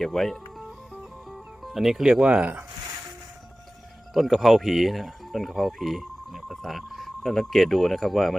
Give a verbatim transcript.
เก็บไว้อันนี้เขาเรียกว่าต้นกะเพราผีนะต้นกะเพราผีภาษาท่านสังเกตดูนะครับว่า